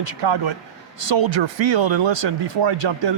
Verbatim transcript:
in Chicago at Soldier Field. And listen, before I jumped in,